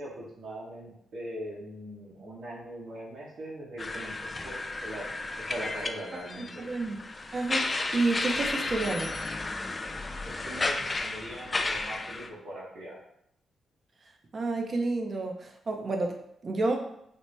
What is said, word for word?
Aproximadamente mm, un año y nueve meses desde que comencé a estudiar, o sea, la carrera Ah, está realmente. bien. Ajá. ¿Y qué estás estudiando? Estudio ingeniería en informática y topografía. Ay, qué lindo. Oh, bueno, yo